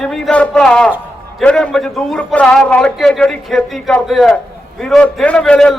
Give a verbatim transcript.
ਜ਼ਿਮੀਂਦਾਰ ਭਰਾ ਜਿਹੜੇ ਮਜ਼ਦੂਰ ਭਰਾ ਰਲ ਕੇ ਜਿਹੜੀ ਖੇਤੀ ਕਰਦੇ ਆ ਵੀਰੋ ਦਿਨ ਵੇਲੇ